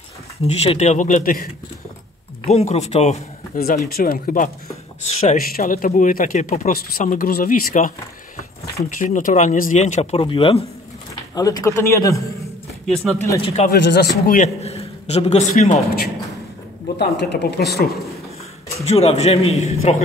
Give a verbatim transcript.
Dzisiaj to ja w ogóle tych bunkrów to zaliczyłem chyba z sześć, ale to były takie po prostu same gruzowiska. Czyli naturalnie zdjęcia porobiłem, ale tylko ten jeden jest na tyle ciekawy, że zasługuje, żeby go sfilmować. Bo tamte to po prostu dziura w ziemi, trochę